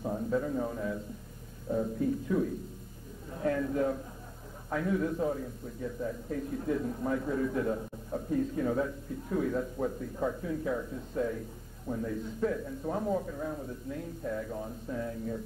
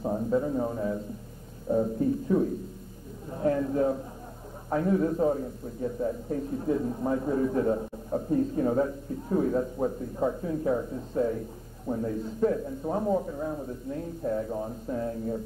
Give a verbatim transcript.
son, better known as uh, Pete Toohey. And uh, I knew this audience would get that. In case you didn't, Mike Ritter did a, a piece, you know, that's Pete Toohey, that's what the cartoon characters say when they spit. And so I'm walking around with this name tag on saying,